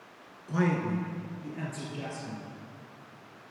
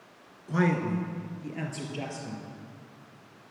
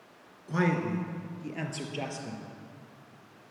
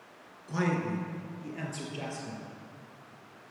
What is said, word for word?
Quietly, he answered Jasper,